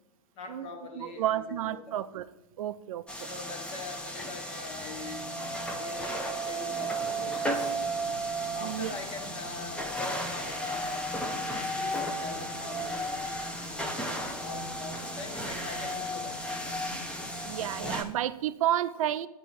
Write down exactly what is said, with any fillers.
not properly Was not understood. proper. Okay, okay. So that's why I feel that uh, we really have to be more cautious. Still, I can uh, uh, see some values from uh, our, our friends. I can improve that. Yeah, yeah. By keep on trying